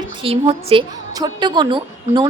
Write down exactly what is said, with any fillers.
theme হচ্ছে ছোট্ট কোনো